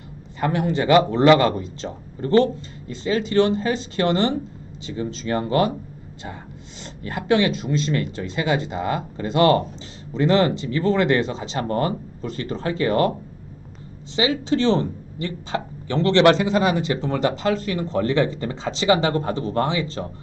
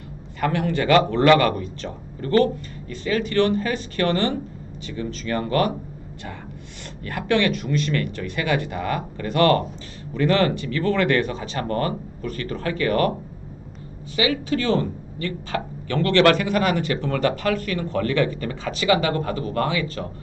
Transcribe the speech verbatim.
삼형제가 올라가고 있죠. 그리고 이 셀트리온 헬스케어는 지금 중요한 건 자, 이 합병의 중심에 있죠. 이 세 가지 다. 그래서 우리는 지금 이 부분에 대해서 같이 한번 볼 수 있도록 할게요. 셀트리온이 연구개발 생산하는 제품을 다 팔 수 있는 권리가 있기 때문에 같이 간다고 봐도 무방하겠죠.